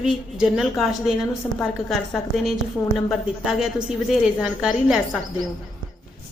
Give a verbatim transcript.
ਵੀ general caste ਦੇ ਇਹਨਾਂ ਨੂੰ ਸੰਪਰਕ ਕਰ ਸਕਦੇ ਨੇ ਜੀ। ਫੋਨ ਨੰਬਰ ਦਿੱਤਾ ਗਿਆ, ਤੁਸੀਂ ਵਧੇਰੇ ਜਾਣਕਾਰੀ ਲੈ ਸਕਦੇ ਹੋ।